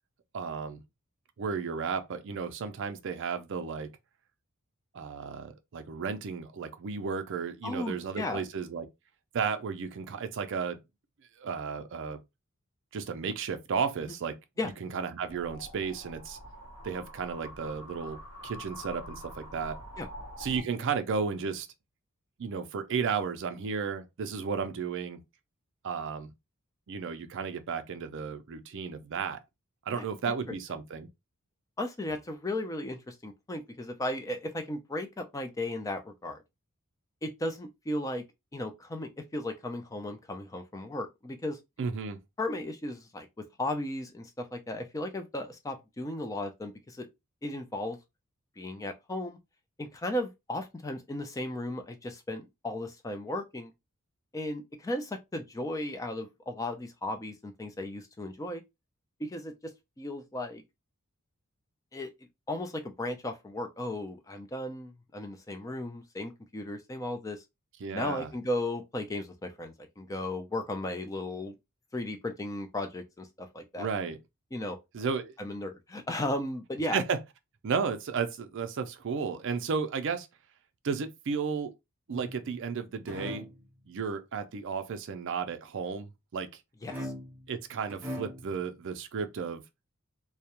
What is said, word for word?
um, where you're at, but, you know, sometimes they have the, like, uh, like, renting, like, WeWork or, you know, Oh, there's other yeah. places like that where you can ki it's like a uh, uh, just a makeshift Mhm. office, like, you Yeah. can kinda have your own space, and it's they have kinda, like, the little kitchen setup and stuff like that. Yeah. So you can kinda go and just, you know, for eight hours, I'm here, this is what I'm doing, um, you know, you kinda get back into the routine of that. I don't know That's if that would be interesting. something. Honestly, that's a really, really interesting point because if I i if I can break up my day in that regard, it doesn't feel like, you know, coming it feels like coming home, I'm coming home from work because Mhm. part of my issues is, like, with hobbies and stuff like that, I feel like I've do stopped doing a lot of them because it it involves being at home and kind of oftentimes in the same room I just spent all this time working, and it kinda sucked the joy out of a lot of these hobbies and things I used to enjoy because it just feels like it it almost like a branch off from work. "Oh, I'm done. I'm in the same room, same computer, same all this. Now I Yeah. can go play games with my friends. I can go work on my little three D printing projects and stuff like that." Right. You know, So I'm a nerd. Um, but yeah. Yeah. No, it's that's that stuff's cool, and so, I guess, does it feel like at the end of the day, you're at the office and not at home? Like, Yes. it's kind of flipped the the script of